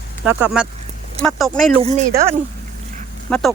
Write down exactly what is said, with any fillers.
แล้วก็มามาตกในหลุมนี่เด้อนี่มาตก